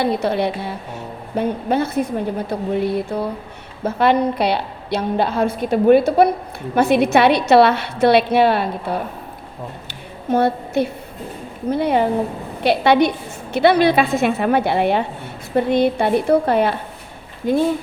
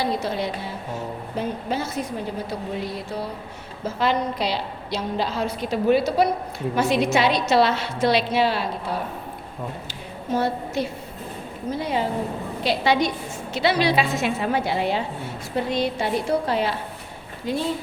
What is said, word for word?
gitu lihatnya. Oh. Banyak, banyak sih semacam bentuk bully itu. Bahkan kayak yang enggak harus kita bully itu pun bully, masih bully. Dicari celah jeleknya gitu. Oh. Motif gimana ya, kayak tadi kita ambil kasus yang sama aja lah ya. Hmm. Seperti tadi tuh kayak ini